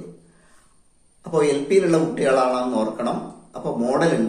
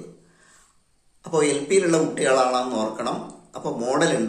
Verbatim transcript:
അപ്പോൾ എൽ പിയിലുള്ള കുട്ടികളാണെന്ന് ഓർക്കണം. അപ്പോൾ മോഡൽ